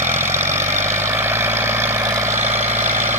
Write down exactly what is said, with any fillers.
(no speech)